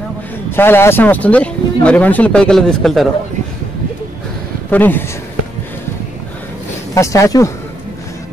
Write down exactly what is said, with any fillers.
చాలా ఆశయం వస్తుంది, మరి మనుషులు పైకి వెళ్ళి తీసుకెళ్తారు. పోనీ ఆ స్టాచ్యూ